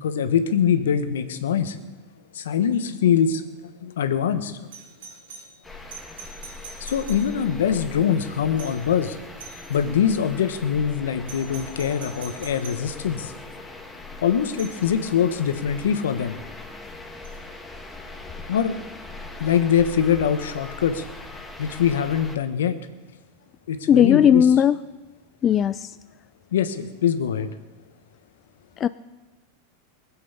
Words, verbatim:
because everything we build makes noise. Silence feels advanced. So even our best drones hum or buzz, but these objects move like they don't care about air resistance. Almost like physics works differently for them. Or like they've figured out shortcuts which we haven't done yet. It's Do very you nice. remember? Yes. Yes, yes, please go ahead. Uh,